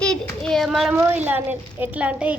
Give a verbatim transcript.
మనము ఇలా ఎట్లా అంటే